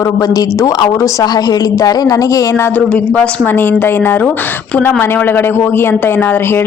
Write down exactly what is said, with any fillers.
ಅವರು ಬಂದಿದ್ದು. ಅವರು ಸಹ ಹೇಳಿದ್ದಾರೆ ನನಗೆ ಏನಾದರೂ ಬಿಗ್ ಬಾಸ್ ಮನೆಯಿಂದ ಏನಾದ್ರು ಪುನಃ ಮನೆ ಒಳಗಡೆ ಹೋಗಿ ಅಂತ ಏನಾದ್ರು ಹೇಳಿ